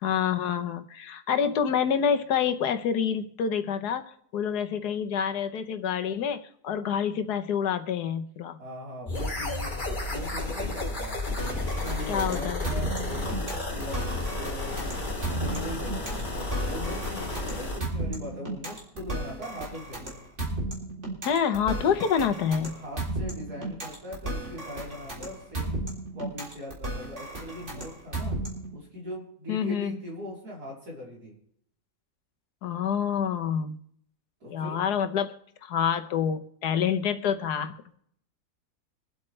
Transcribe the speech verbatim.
हाँ हाँ हाँ। अरे तो मैंने ना इसका एक ऐसे रील तो देखा था। वो लोग ऐसे कहीं जा रहे होते ऐसे गाड़ी में, और गाड़ी से पैसे उड़ाते हैं पूरा। हाँ हाँ, वो सीन नहीं होता, वो सीन पता है क्या होता है? कि क्या जैसे होता है? मैं मतलब वो जो वो जो मतलब पूछने वाली बात है, वो तो खुद बनाता है हाथों से ही। है, हाथों से बनाता है? हाथ से डिजाइन करता है, फिर उसकी फाइल बनाता है, उससे कॉपी तैयार करता है। जो एक्चुअली नोट था ना, उसकी जो हम्म डिटेलिंग हम्म। थी वो उसने हाथ से करी थी। हाँ। तो फिर यार मतलब था तो, टैलेंटेड तो था।